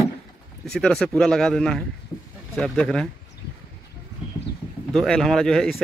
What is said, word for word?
इसी तरह से पूरा लगा देना है। जैसे आप देख रहे हैं दो एल हमारा जो है इस